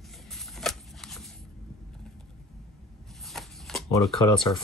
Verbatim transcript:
All the cutouts are